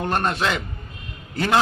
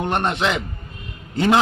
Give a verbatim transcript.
মৌলানা সাহেব ইমাম